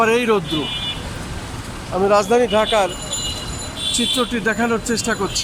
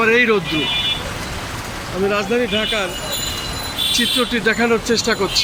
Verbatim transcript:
আর এই রৌদ্র, আমি রাজধানী ঢাকার চিত্রটি দেখানোর চেষ্টা করছি।